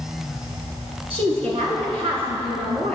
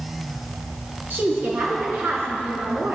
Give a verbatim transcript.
She's get out of that house and do no more